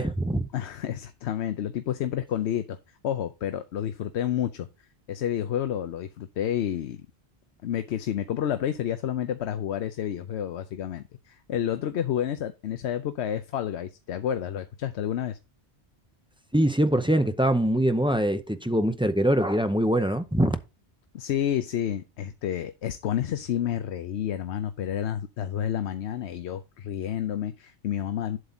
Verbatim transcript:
Exactamente, los tipos siempre escondiditos. Ojo, pero lo disfruté mucho. Ese videojuego lo, lo disfruté y me, que si me compro la Play sería solamente para jugar ese videojuego, básicamente. El otro que jugué en esa, en esa época es Fall Guys, ¿te acuerdas? ¿Lo escuchaste alguna vez? Sí, cien por ciento, que estaba muy de moda este chico míster Queroro, que era muy bueno, ¿no? Sí, sí, este, es con ese sí me reí, hermano, pero eran las, las dos de la mañana y yo riéndome y mi mamá,